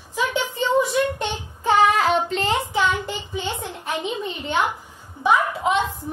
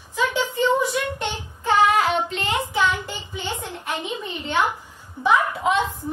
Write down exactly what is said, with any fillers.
So diffusion take uh, place can take place in any medium, but